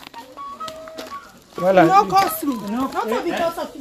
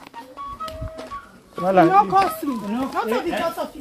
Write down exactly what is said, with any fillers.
No costly. No, not because of